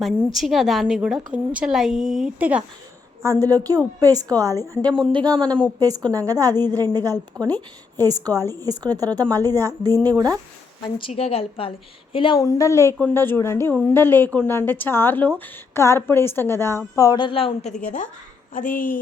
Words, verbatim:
మంచిగా దాన్ని కూడా కొంచెం లైట్గా అందులోకి ఉప్పు వేసుకోవాలి. అంటే ముందుగా మనం ఉప్పు వేసుకున్నాం కదా, అది ఇది రెండు కలుపుకొని వేసుకోవాలి. వేసుకున్న తర్వాత మళ్ళీ దీన్ని కూడా మంచిగా కలపాలి. ఇలా ఉండలు లేకుండా చూడండి, ఉండలు లేకుండా అంటే చారులో కారపొడి వేస్తాం కదా, పౌడర్లా ఉంటుంది కదా, అది